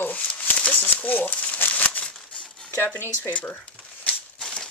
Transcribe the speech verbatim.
Oh, this is cool. Japanese paper.